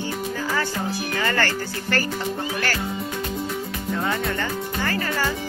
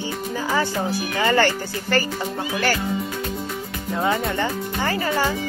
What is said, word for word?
maliit na aso. Si Nala, ito si Faith, ang makulit. Nala, Nala. Hi, Nala.